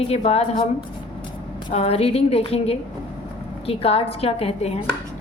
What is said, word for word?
के बाद हम रीडिंग देखेंगे कि कार्ड्स क्या कहते हैं।